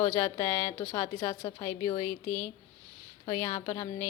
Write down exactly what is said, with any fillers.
हो जाता है, तो साथ ही साथ सफाई भी हो रही थी। और यहाँ पर हमने